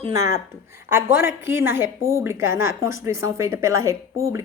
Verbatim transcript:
nato. Agora aqui na República, na Constituição feita pela República,